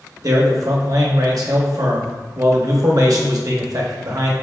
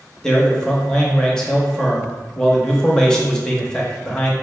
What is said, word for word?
There the front line ranks held firm while the new formation was being effected behind them.